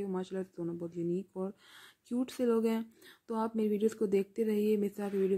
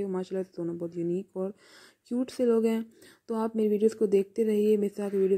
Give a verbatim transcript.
माशाल्लाह दोनों बहुत यूनिक और क्यूट से लोग हैं। तो आप मेरी वीडियोस को देखते रहिए, मेरे साथ वीडियो